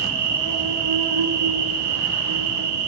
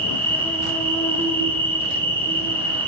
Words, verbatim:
(no speech)